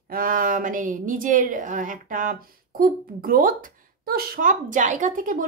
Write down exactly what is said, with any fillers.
মানে নিজের একটা খুব গ্রোথ, তো সব জায়গা থেকে